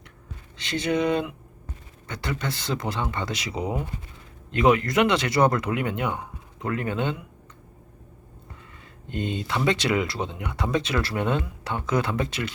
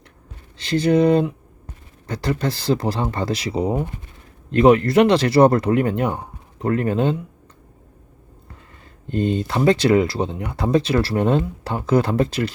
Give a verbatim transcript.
시즌 배틀패스 보상 받으시고 이거 유전자 재조합을 돌리면요 돌리면은 이 단백질을 주거든요. 단백질을 주면은 다, 그 단백질